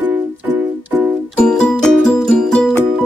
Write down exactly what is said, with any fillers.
(no speech)